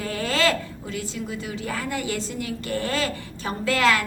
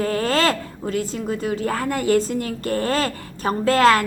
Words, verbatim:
우리 친구들 우리 하나 예수님께 경배하는